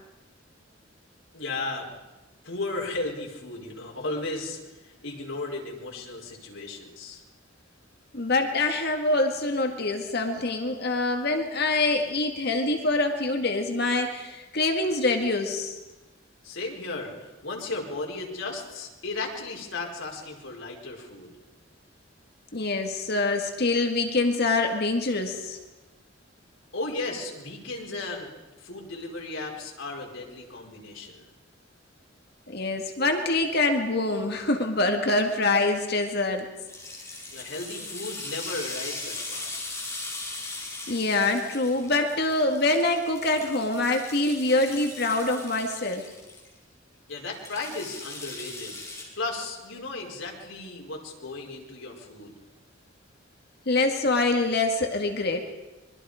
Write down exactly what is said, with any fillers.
Yeah, poor healthy food, you know, always ignored in emotional situations. But I have also noticed something. Uh, when I eat healthy for a few days, my cravings reduce. Same here. Once your body adjusts, it actually starts asking for lighter food. Yes, uh, still weekends are dangerous. Oh, yes, weekends and food delivery apps are a deadly combination. Yes, one click and boom, burger, fries, desserts. Yeah, healthy food never arrives that fast. Yeah, true, but uh, when I cook at home, I feel weirdly proud of myself. Yeah, that pride is underrated. Plus, you know exactly what's going into your food. Less oil, less regret.